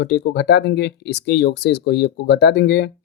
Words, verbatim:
छोटे को घटा देंगे, इसके योग से इसको योग को घटा देंगे